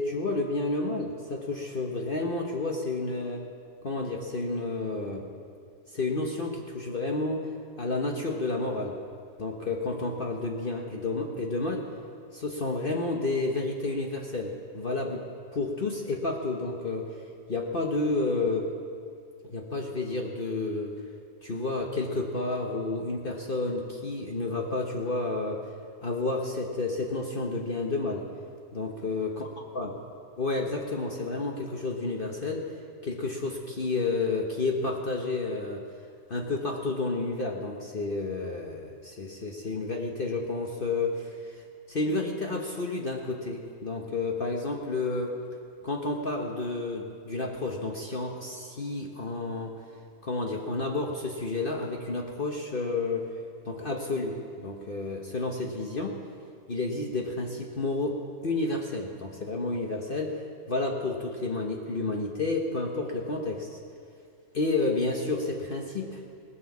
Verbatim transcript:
Tu vois, le bien et le mal, ça touche vraiment, tu vois, c'est une, comment dire, c'est une, euh, c'est une notion qui touche vraiment à la nature de la morale. Donc, euh, quand on parle de bien et de, et de mal, ce sont vraiment des vérités universelles, valables pour tous et partout. Donc, il euh, n'y a pas de, il euh, a pas, je vais dire, de, tu vois, quelque part où une personne qui ne va pas, tu vois, avoir cette, cette notion de bien et de mal. Donc, euh, quand on parle, ouais, exactement, c'est vraiment quelque chose d'universel, quelque chose qui, euh, qui est partagé euh, un peu partout dans l'univers. Donc, c'est euh, c'est c'est- c'est une vérité, je pense, euh, c'est une vérité absolue d'un côté. Donc, euh, par exemple, euh, quand on parle de, d'une approche, donc si on, si on, comment dire, on aborde ce sujet-là avec une approche euh, donc absolue. Donc, euh, selon cette vision, il existe des principes moraux universels. Donc, c'est vraiment universel, valable pour toute l'humanité, peu importe le contexte. Et euh, bien sûr, ces principes